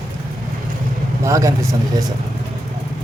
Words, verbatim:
బాగా కనిపిస్తుంది ఫేస్.